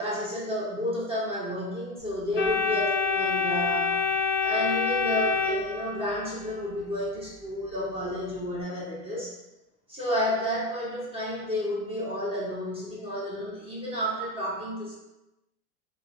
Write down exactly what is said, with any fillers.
as I said, the, both of them are working, so they would be at home, and uh, and even the uh, you know grandchildren would be going to school or college or whatever it is. So at that point of time, they would be all alone, sitting all alone, even after talking to